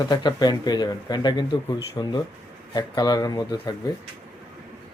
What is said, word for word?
সাথে একটা প্যান্ট পেয়ে যাবেন। প্যান্টটা কিন্তু খুব সুন্দর, এক কালারের মধ্যে থাকবে।